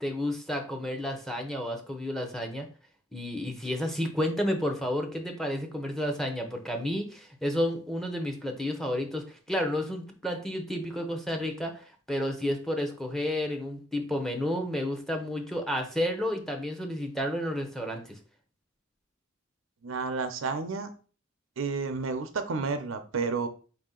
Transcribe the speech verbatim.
te gusta comer lasaña o has comido lasaña. Y, y si es así, cuéntame por favor, ¿qué te parece comer tu lasaña? Porque a mí son uno de mis platillos favoritos. Claro, no es un platillo típico de Costa Rica, pero si es por escoger en un tipo menú, me gusta mucho hacerlo y también solicitarlo en los restaurantes. La lasaña eh, me gusta comerla, pero